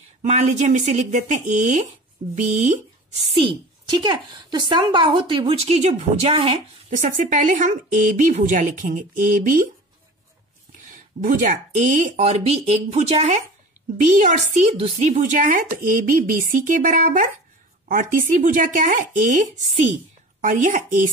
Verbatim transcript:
मान लीजिए हम इसे लिख देते हैं ए बी सी, ठीक है। तो समबाहु त्रिभुज की जो भुजा है, तो सबसे पहले हम ए बी भुजा लिखेंगे। ए बी भुजा, ए और बी एक भुजा है, बी और सी दूसरी भुजा है, तो ए बी बी सी के बराबर, और तीसरी भुजा क्या है, ए सी, और यह ए